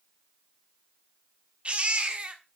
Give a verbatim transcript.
(no speech)